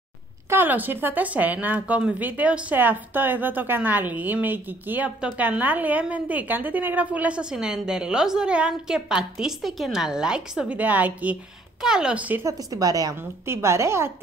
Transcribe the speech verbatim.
Καλώς ήρθατε σε ένα ακόμη βίντεο σε αυτό εδώ το κανάλι. Είμαι η Κική από το κανάλι εμ εν ντι. Κάντε την εγγραφούλα σας, είναι εντελώς δωρεάν και πατήστε και ένα like στο βιντεάκι. Καλώς ήρθατε στην παρέα μου, την παρέα